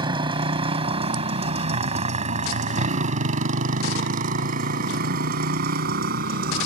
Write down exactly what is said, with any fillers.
(no speech)